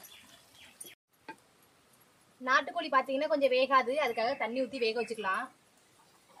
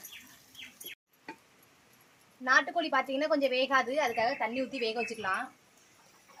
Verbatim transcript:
நாட்டுக்கோழி பார்த்தீங்கன்னா கொஞ்சம் வேகாது, அதுக்காக தண்ணி ஊற்றி வேக வச்சுக்கலாம்.